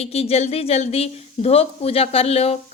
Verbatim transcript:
कि जल्दी जल्दी धो के पूजा कर लो।